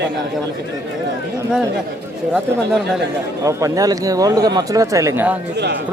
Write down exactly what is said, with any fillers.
శివరాత్రి పందాలు ఉండాలి ఇంకా పందాలకి వాళ్ళు మచ్చలుగా చేయాలి ఇంకా.